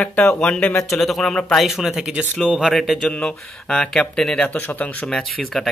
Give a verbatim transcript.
একটা one day match চলে তখন আমরা প্রায় শুনে থাকি যে স্লো ওভার রেটের জন্য ক্যাপ্টেনের এত শতাংশ ম্যাচ ফিজ কাটা